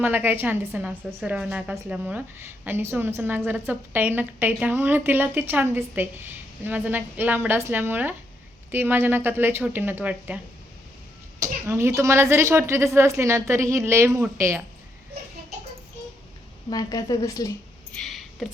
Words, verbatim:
मला काय छान दिसतं असं सरळ नाक असल्यामुळं. आणि सोनूचं नाक जरा चपटाई नकटाई त्यामुळं तिला ते छान दिसतंय. आणि माझं नाक लांबडं असल्यामुळं ती माझ्या नाकात लय छोटी नत वाटत्या. आणि ही तुम्हाला जरी छोटी दिसत असली ना तरी ही लय मोठे या नाकाचं घुसली.